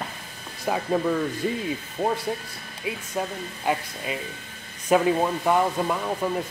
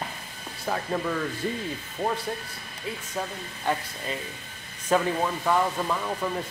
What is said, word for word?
Stock number Z four six eight seven X A. seventy-one thousand miles on this